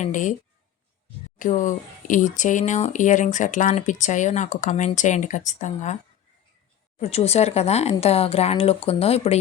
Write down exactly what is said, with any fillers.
అండి. మీకు ఈ చైన్ ఇయర్ రింగ్స్ ఎట్లా అనిపించాయో నాకు కమెంట్ చేయండి ఖచ్చితంగా. ఇప్పుడు చూసారు కదా ఎంత గ్రాండ్ లుక్ ఉందో. ఇప్పుడు